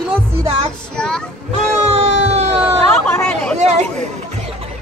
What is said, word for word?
You don't see the action. Yeah. Oh, yeah.